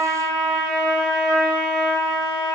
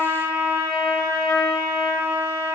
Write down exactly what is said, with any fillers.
(no speech)